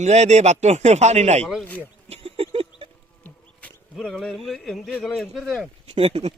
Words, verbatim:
দিয়ে ভাত পানি নাই